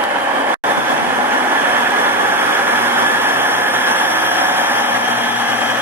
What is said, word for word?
(no speech)